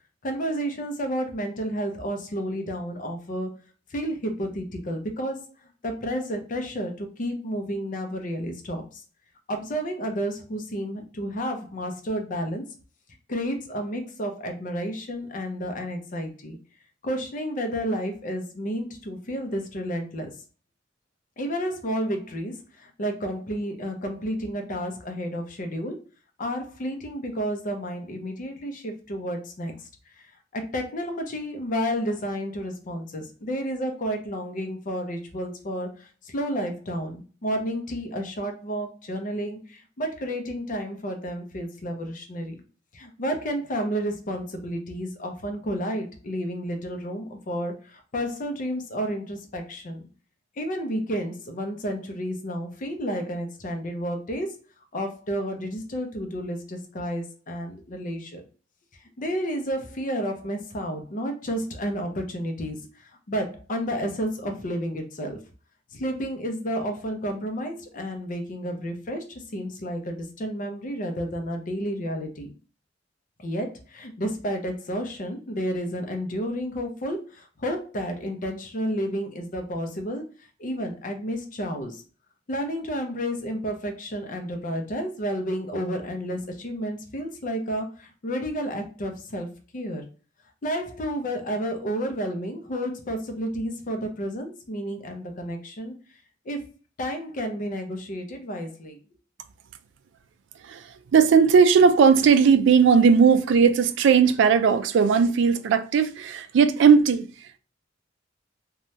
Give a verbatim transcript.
Conversations about mental health or slowly down offer feel hypothetical because the press- pressure to keep moving never really stops. Observing others who seem to have mastered balance creates a mix of admiration and, uh, and anxiety, questioning whether life is meant to feel this relentless. Even a small victories, like complete, uh, completing a task ahead of schedule, are fleeting because the mind immediately shifts towards next. A technology, while designed to responses, there is a quiet longing for rituals for slow life down. Morning tea, a short walk, journaling, but creating time for them feels revolutionary. Work and family responsibilities often collide, leaving little room for personal dreams or introspection. Even weekends, one centuries now, feel like an extended work days after digital to-do list disguise and the leisure. There is a fear of miss out, not just on opportunities, but on the essence of living itself. Sleeping is the often compromised, and waking up refreshed seems like a distant memory rather than a daily reality. Yet, despite exhaustion, there is an enduring hopeful hope that intentional living is the possible even amidst chaos. Learning to embrace imperfection and to prioritize well-being over endless achievements feels like a radical act of self-care. Life, though well- ever overwhelming, holds possibilities for the presence, meaning, and the connection if time can be negotiated wisely. The sensation of constantly being on the move creates a strange paradox where one feels productive yet empty,